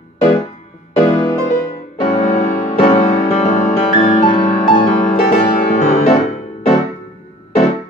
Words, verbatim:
(no speech)